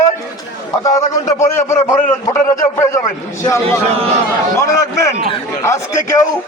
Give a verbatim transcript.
হয়তো আধা ঘন্টা পরে আপনারা ভোটের রেজাল্ট পেয়ে যাবেন। মনে রাখবেন, আজকে কেউ